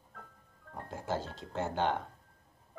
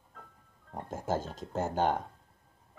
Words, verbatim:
Apertadinha aqui perto da,